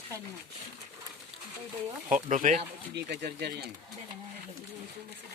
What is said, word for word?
Hot dope? Hindi ka jar-jar yan.